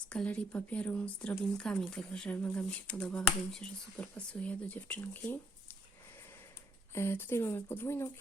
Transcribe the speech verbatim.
z Galerii Papieru z drobinkami, także mega mi się podoba, wydaje mi się, że super pasuje do dziewczynki. E, tutaj mamy podwójną